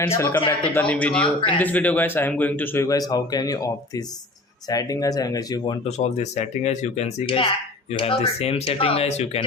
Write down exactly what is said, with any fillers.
Friends, welcome back to the new video. In this video guys, I am going to show you guys how can you off this setting guys, and guys you want to solve this setting guys, you can see guys you have the same setting guys, you can